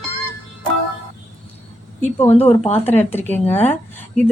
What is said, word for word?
இப்போ வந்து ஒரு பாத்திரம் எடுத்திருக்கேங்க. இது